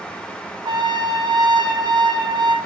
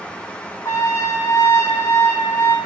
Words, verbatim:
(no speech)